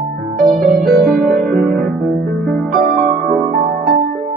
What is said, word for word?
(no speech)